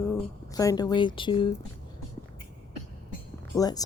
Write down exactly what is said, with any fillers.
find a way to let